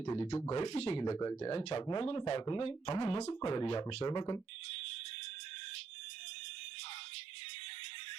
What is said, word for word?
Çok garip bir şekilde kalite. Yani çakma olduğunu farkındayım. Ama nasıl bu kadar iyi yapmışlar bakın.